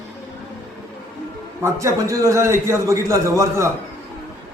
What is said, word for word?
मागच्या पंचवीस वर्षाचा इतिहास बघितला जव्हारचा